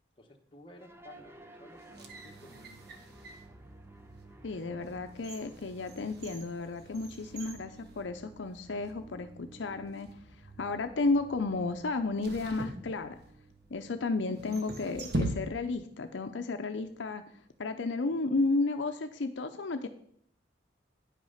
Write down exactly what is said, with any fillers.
Entonces tú eres tan responsable. Sí, de verdad que, que ya te entiendo, de verdad que muchísimas gracias por esos consejos, por escucharme. Ahora tengo como, ¿sabes? Una idea más clara. Eso también tengo que, que ser realista, tengo que ser realista. Para tener un, un negocio exitoso uno tiene